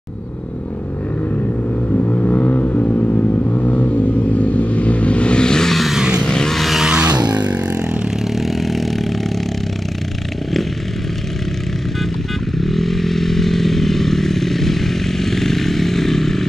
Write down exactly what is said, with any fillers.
(no speech)